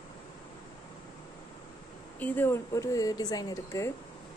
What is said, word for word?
இது ஒரு டிசைன் இருக்கு.